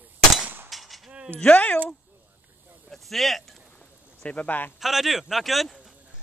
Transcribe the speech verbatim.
Yeah! That's it. Say bye-bye. How'd I do? Not good?